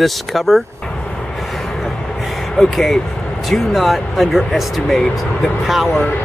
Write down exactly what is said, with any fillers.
this cover. Okay, do not underestimate the power